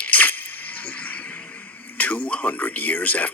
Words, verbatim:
Two hundred years after